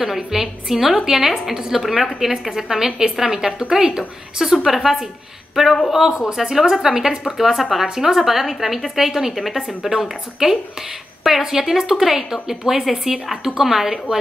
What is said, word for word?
en Oriflame. Si no lo tienes, entonces lo primero que tienes que hacer también es tramitar tu crédito. Eso es súper fácil. Pero ojo, o sea, si lo vas a tramitar es porque vas a pagar. Si no vas a pagar, ni tramites crédito ni te metas en broncas, ¿ok? Pero si ya tienes tu crédito, le puedes decir a tu comadre o a